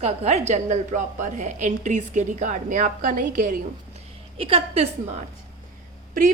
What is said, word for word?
का घर general proper है एंट्रीज के रिगार्ड में, आपका नहीं कह रही हूँ। इकतीस मार्च